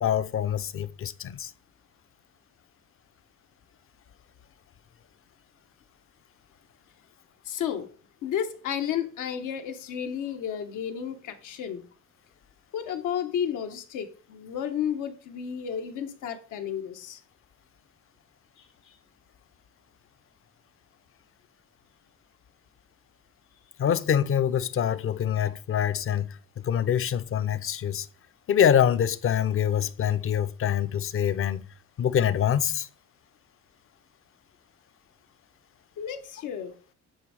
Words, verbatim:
power from a safe distance. So, this island idea is really uh, gaining traction. What about the logistic? When would we uh, even start planning this? I was thinking we could start looking at flights and accommodation for next year. Maybe around this time give us plenty of time to save and book in advance. Next year.